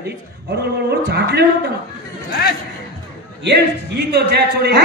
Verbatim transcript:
और चाटले होता ये तो जय छोड़ी